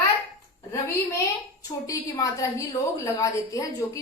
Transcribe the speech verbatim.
रवि में छोटी की मात्रा ही लोग लगा देते हैं, जो कि